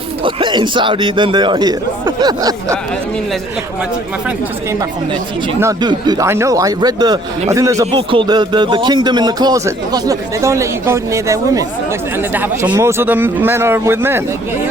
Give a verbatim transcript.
in Saudi than they are here. I mean, look, my, my friend just came back from there teaching. No, dude, dude, I know. I read the. I think there's a book called the the, the Kingdom in the Closet. Because look, they don't let you go near their women, and they have. So most of the men are with men.